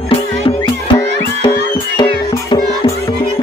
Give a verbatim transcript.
(no speech)